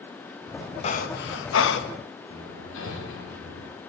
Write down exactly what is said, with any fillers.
(no speech)